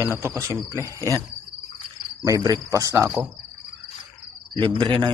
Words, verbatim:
Yan na to kasimple. Ayan. May breakfast na ako. Libre na